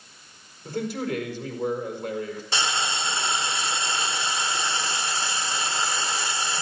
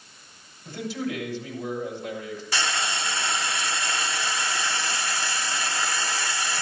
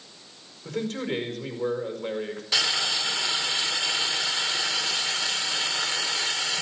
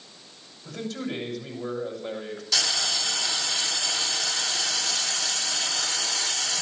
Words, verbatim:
Within two days we were, as Larry explained